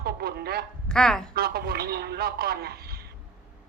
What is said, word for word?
ขบุญเด้อค่ะนอกขบุญนี่รอบก่อนน่ะ